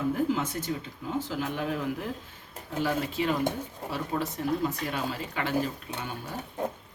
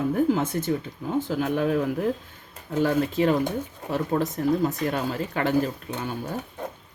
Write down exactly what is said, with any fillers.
வந்து மசிச்சு விட்டுக்கணும். ஸோ நல்லாவே வந்து நல்லா அந்த கீரை வந்து பருப்போடு சேர்ந்து மசிகிற மாதிரி கடைஞ்சி விட்டுக்கலாம் நம்ம.